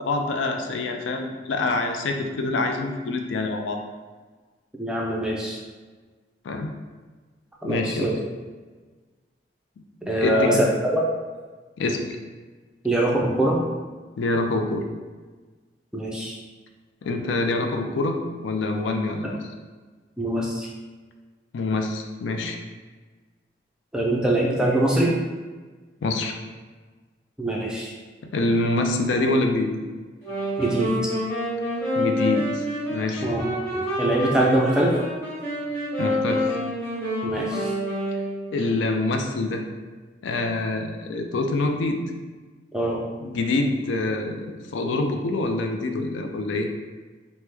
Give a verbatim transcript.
فاقعد بقى س يعني فاهم، لأ ع ساكت وكده، لأ عايزين ناخد وندّي يعني مع بعض. يا عم ماشي. فاهم؟ خلاص ماشي يالّا. آآ ادّي. أسأل أنا؟ اسأل. ليه علاقة بالكورة؟ ليه علاقة بالكورة. ماشي. أنت ليه علاقة بالكورة والّا مغني والّا لأ، بس؟ ممثل. ممثل، ماشي. طيب أنت اللعيب بتاعك ده مصري؟ مصري. ماشي. الممثل ده قديم والّا جديد؟ جديد. جديد، ماشي. آه. اللعيب بتاعك ده محترف؟ محترف. ماشي. الممثل ده آآ أنت قُلت إن هو جديد. آه. جديد آه، في أدوار البطولة والّا جديد والّا والّا إيه؟